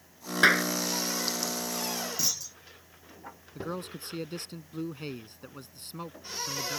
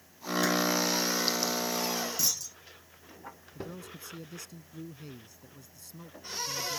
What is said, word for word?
The girls could see a distant blue haze that was the smoke from the